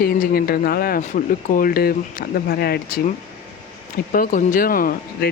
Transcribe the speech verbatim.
சேஞ்சிங்கன்றதுனால full gold அந்த மாதிரி ஆகிடுச்சி. இப்போ கொஞ்சம் ரெடி